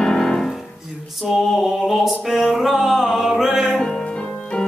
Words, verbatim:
il solo sperare